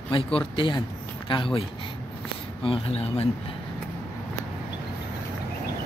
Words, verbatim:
May korte yan, kahoy, mga halaman.